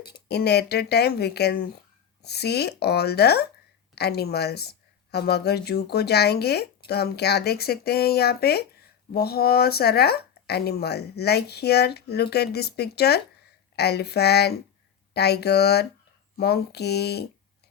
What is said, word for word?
In at a time we can see all the animals. हम अगर जू को जाएंगे तो हम क्या देख सकते हैं? यहाँ पे बहुत सारा animal. Like here, look at this picture. Elephant, tiger, monkey,